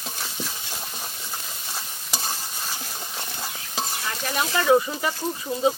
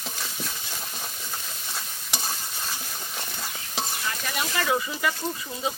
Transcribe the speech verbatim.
কাঁচা লঙ্কা রসুনটা খুব সুন্দর